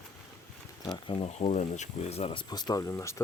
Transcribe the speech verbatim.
Так, а ну хвилиночку, я зараз поставлю на штатив.